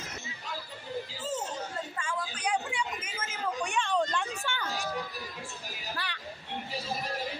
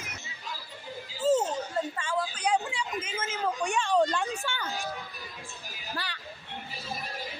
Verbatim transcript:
Oh, lantawan kuya. Muna akong gingon mo kuya. Oh, lansa. Ma.